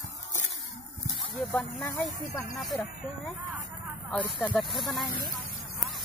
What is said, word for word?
ये बनना है, इसी बनना पे रखते हैं और इसका गट्ठर बनाएंगे।